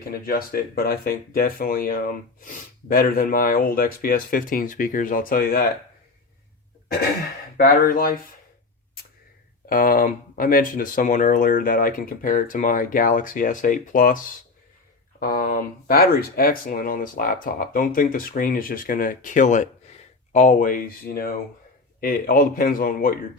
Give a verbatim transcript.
can adjust it, but I think definitely um, better than my old X P S fifteen speakers, I'll tell you that. Battery life. Um, I mentioned to someone earlier that I can compare it to my Galaxy S eight Plus. Um, battery's excellent on this laptop. Don't think the screen is just going to kill it always, you know. It all depends on what you're